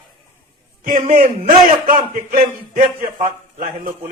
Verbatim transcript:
कि मैं न यकाम के क्लेम इद्देत जे पाक लाहिनो